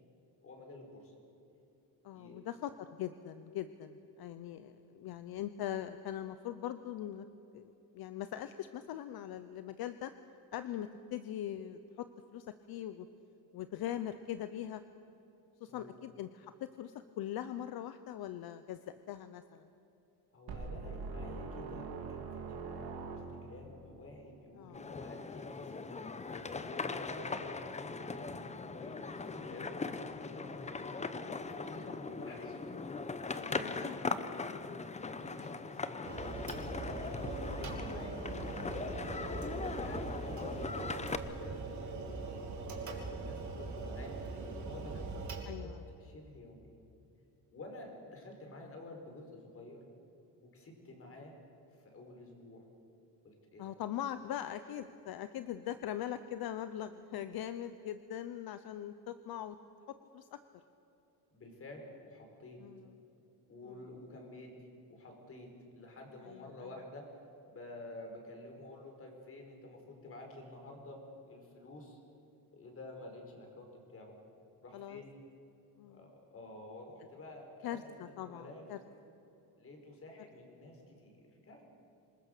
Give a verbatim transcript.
هو مجال البورصة. آه، وده ي خطر جدًا، جدًا. يعني يعني أنت كان المفروض برضه إنك يعني ما سألتش مثلًا على المجال ده قبل ما تبتدي تحُط فلوسك فيه و وتغامر كده بيها؟ خصوصًا أكيد أنت إمم. حطّيت فلوسك كلّها مرّة واحدة والّا جزّأتها مثلًا؟ هو بدأت معايا كده كان في الأول إنستجرام واحد بيقول لي: آه. "تعالَ نبدأ نعمل حساب وتدخل فلوس وتشتري وتعمل وتعمل وتعمل." معايا، الموضوع ده بيحصل أيوه. شِبه يومي. وأنا دخلت معاه الأول بجزء صغير وكسبت معاه في أول أسبوع، قُلت إيه أهو ده! طمّعك بقى أكيد، أكيد ادّاك رمى لك كده مبلغ جامد جدًا عشان تطمع وتحُط فلوس أكتر. بالفعل وحطّيت إمم. وال إمم. وكان بيدّي وحطّيت، لحد ما أيوه، مرّة أيوه. واحدة ب باكلّمه أقول له: "طيب فين؟ أنت المفروض تبعت لي النهارده الفلوس." إيه ده ما لقيتش الaccount بتاعه، راح خلاص. فين؟ إمم. آه، آه، رُحت بقى قافل كارثة طبعًا، البلاغ، كارثة. لقيته ساحب كارثة. من ناس كتير، كارثة.